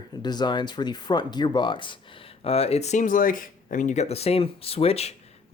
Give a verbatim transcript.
designs for the front gearbox. Uh, it seems like, I mean, you've got the same switch,